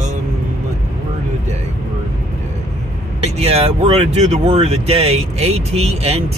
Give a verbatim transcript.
Um, word of the day, word of the day. Yeah, we're going to do the word of the day, A T and T.